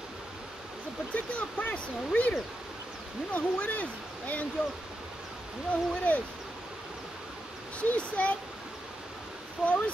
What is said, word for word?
It's a particular person, a reader. You know who it is, Angel. You know who it is. She said, Forrest